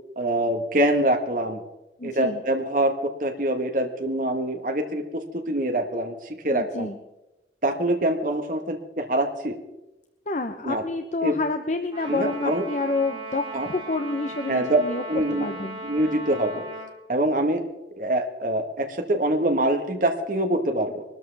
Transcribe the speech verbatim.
আ জ্ঞান রাখলাম। এটার জি। ব্যবহার করতে হয় কিভাবে? এটার জন্য আমি আগে থেকে প্রস্তুতি নিয়ে রাখলাম, শিখে জি। রাখলাম। তাহলে কি আমি কর্মসংস্থানকে হারাচ্ছি? না, না। আপনি তো এব হারাবেনই না না বরং বরং আপনি আরো আ দক্ষ কর্মী হিসেবে হ্যাঁ, দ নিজেকে নিয়োগ নি করতে পারবেন। নিয়োজিত হব। এবং আমি অ্যা আ একসাথে অনেকগুলো মাল্টিটাস্কিং ও করতে পারব।